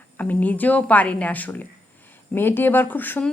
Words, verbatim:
আমি নিজেও পারি না আসলে। মেয়েটি এবার খুব সুন্দর